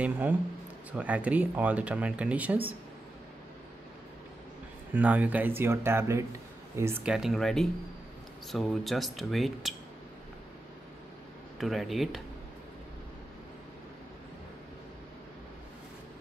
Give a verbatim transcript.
same home. So agree all the terms and conditions. Now you guys, your tablet is getting ready, so just wait to ready it.